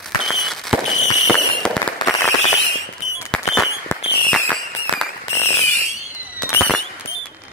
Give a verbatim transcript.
(no speech)